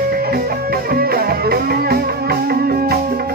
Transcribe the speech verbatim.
(no speech)